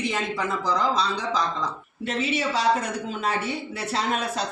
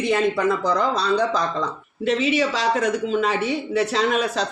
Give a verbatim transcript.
பிரியாணி பண்ண போகிறோம், வாங்க பார்க்கலாம். இந்த வீடியோ பார்க்குறதுக்கு முன்னாடி இந்த சேனலை சப்ஸ்கிரைப்